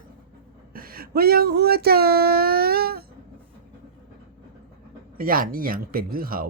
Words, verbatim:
ว่ายังหัวจ้าย่านนี่ยังเป็นคือเขา